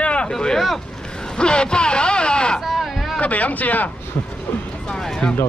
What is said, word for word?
五百了啦，搁袂晓食。听到。